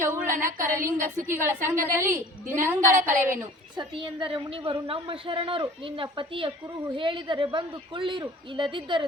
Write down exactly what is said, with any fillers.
ಚೌಳನ ಕರಲಿಂಗ ಸುಖಿಗಳ ಸಂಘದಲ್ಲಿ ದಿನಂಗಳ ಕಳೆವೆನು. ಸತಿಯೆಂದರೆ ಮುನಿವರು ನಮ್ಮ ಶರಣರು, ನಿನ್ನ ಪತಿಯ ಕುರುಹು ಹೇಳಿದರೆ ಬಂದು ಕುಳ್ಳಿರು, ಇಲ್ಲದಿದ್ದರೆ